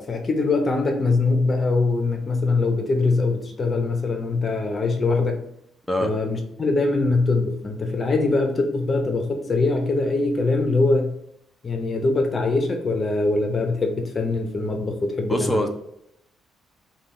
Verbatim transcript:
فأكيد الوقت عندك مزنوق بقى، وإنك مثلا لو بتدرس أو بتشتغل مثلا وأنت عايش لوحدك، اه. فمش سهل دايما إنك تطبخ. فأنت في العادي بقى بتطبخ بقى طبخات سريعة كده أي كلام، اللي هو يعني يا دوبك تعيشك، ولا ولا بقى بتحب تفنن في المطبخ وتحب بص تعمل هو